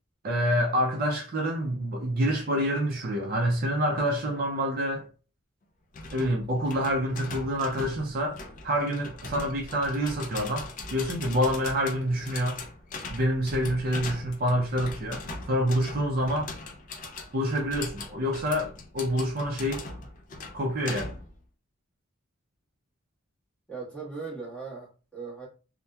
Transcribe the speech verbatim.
e, arkadaşlıkların giriş bariyerini düşürüyor. Hani senin arkadaşların normalde ne bileyim okulda her gün takıldığın arkadaşınsa her gün sana bir iki tane reel satıyor adam. Diyorsun ki bu adam beni her gün düşünüyor. Benim sevdiğim şeyleri düşünüp bana bir şeyler atıyor. Sonra buluştuğun zaman buluşabiliyorsun. Yoksa o buluşmanın şeyi kopuyor yani. Ya tabii öyle ha. E,